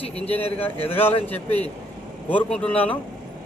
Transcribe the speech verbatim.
ఇంజనీర్గా ఎదగాలని చెప్పి కోరుకుంటున్నాను.